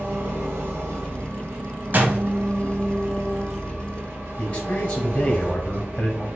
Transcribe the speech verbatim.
The experience of the day, however, had